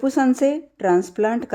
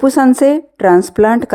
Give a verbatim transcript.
फुफ्फुसांचे transplant